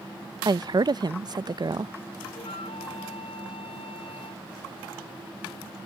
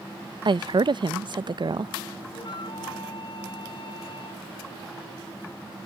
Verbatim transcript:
I've heard of him, said the girl.